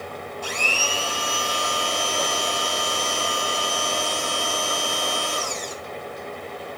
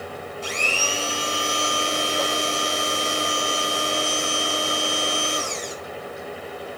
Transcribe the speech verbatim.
(no speech)